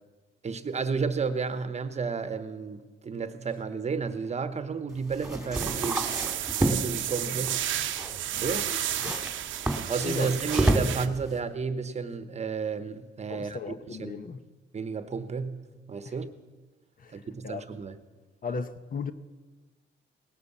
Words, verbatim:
Ich, also ich habe es ja, wir, wir haben es ja ähm, in letzter Zeit mal gesehen. Also Salah kann schon gut die Bälle verteilen und geben. Natürlich schon drin. So. Außerdem ist Emmy, der Panzer, der hat eh ein bisschen, ähm, äh, ein bisschen weniger Pumpe, weißt du? Da geht es dann Ja, schon mal. aber das Gute